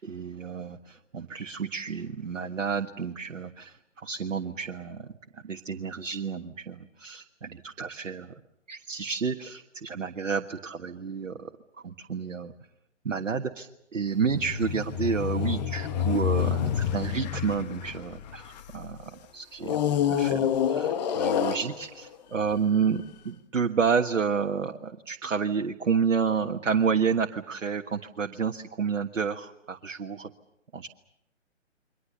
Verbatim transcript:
et heu, en plus, oui, tu es malade, donc heu, forcément, donc heu, la baisse d'énergie, hein, donc heu, elle est tout à fait, heu, justifiée. C'est jamais agréable de travailler, heu, quand on est, heu, malade et mais tu veux garder, heu, oui, du coup, heu, un certain rythme, hein, donc heu heu, ce qui est tout à fait, heu heu, logique. Hem, de base, heu, tu travaillais combien ta moyenne à peu près quand tout va bien, c'est combien d'heures par jour en gé